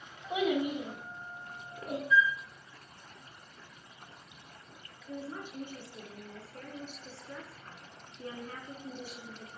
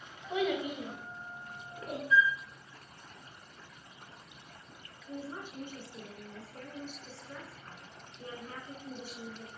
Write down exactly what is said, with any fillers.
Oi, amiga. It was much interested in the experiments discussed, the unhappy conditions of